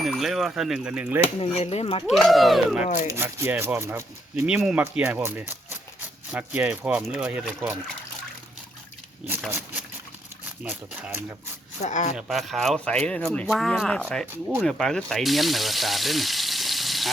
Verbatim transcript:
หนึ่งเลยว่าถ้าหนึ่งกับหนึ่งเลยหนึ่งเลยมักเกียร์เออมักมักเกียร์พร้อมครับนี่มีหมูมักเกียร์พร้อมดิมักเกียร์พร้อมหรือว่าเฮ็ดให้พร้อมนี่ครับมาตรฐานครับเนี่ยปลาขาวใสเลยครับนี่เนียนเลยใสอู้เนี่ยปลาก็ใสเนียนแบบสะอาดเลย